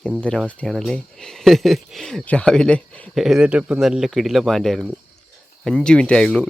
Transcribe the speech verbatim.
എന്തൊരവസ്ഥയാണല്ലേ. രാവിലെ എഴുന്നേറ്റപ്പോൾ നല്ല കിടില പാൻ്റായിരുന്നു. അഞ്ച് മിനിറ്റ് ആയുള്ളൂ